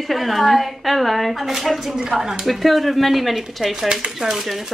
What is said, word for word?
An onion. Hello. I'm attempting to cut an onion. We've peeled many, many potatoes, which I will do in a second.